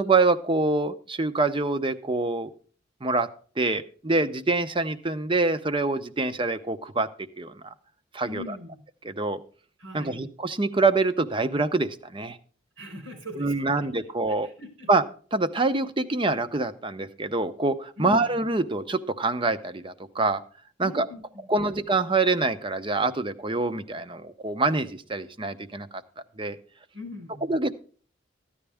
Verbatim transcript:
の場合はこう、集荷場でこう、もらって、で、自転車に積んで、それを自転車でこう配っていくような作業だったんうん。ですけど、なんかはい。引っ越しに比べるとだいぶ楽でしたね。そうでうん、すよね。なんでこう、まあ、ただ体力的には楽だったんですけど、こううん。回るルートをちょっと考えたりだとか、なんか、うんうんうんこここの時間入れないから、じゃあ後で来ようみたいのをこうマネージしたりしないといけなかったんで、うん。うん。そこだけ